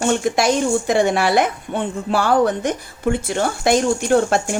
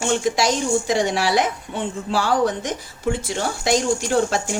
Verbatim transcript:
உங்களுக்கு தயிர் ஊற்றுறதுனால உங்களுக்கு மாவு வந்து புளிச்சிரும். தயிர் ஊற்றிட்டு ஒரு பத்து நிமிஷம்